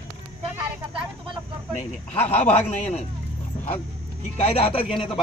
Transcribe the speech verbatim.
नाही नाही हा हा भाग नाही ना, हा ही कायदा हातात घेण्याचा